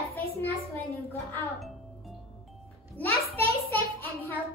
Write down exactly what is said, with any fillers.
a face mask when you go out. Let's stay safe and healthy.